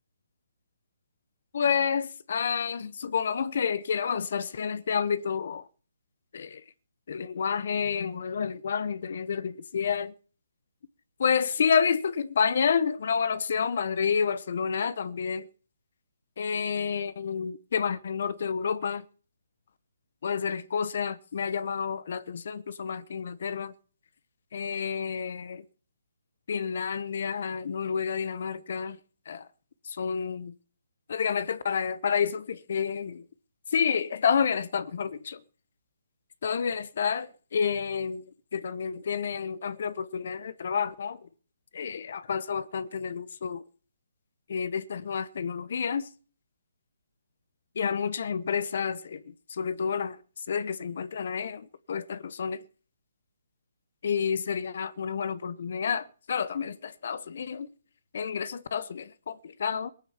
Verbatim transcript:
Pues ah, supongamos que quiere avanzarse en este ámbito de, de lenguaje, modelo de lenguaje, inteligencia artificial. Pues sí he visto que España es una buena opción, Madrid, Barcelona también. Eh, ¿Qué más? El norte de Europa, puede ser Escocia, me ha llamado la atención incluso más que Inglaterra. Eh, Finlandia, Noruega, Dinamarca, eh, son prácticamente para, paraísos. eh, sí, estados de bienestar, mejor dicho. Estados de bienestar eh, que también tienen amplias oportunidades de trabajo, eh, avanza bastante en el uso eh, de estas nuevas tecnologías y hay muchas empresas, eh, sobre todo las sedes que se encuentran ahí, por todas estas razones, y sería una buena oportunidad. Claro, también está Estados Unidos. El ingreso a Estados Unidos es complicado,